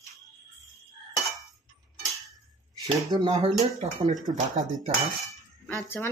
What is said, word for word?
সেদ্ধ না হইলে তখন একটু ঢাকা দিতে হয়। আচ্ছা।